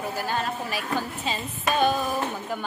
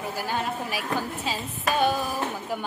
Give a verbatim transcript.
So, ganahan akong na-content. So, magkama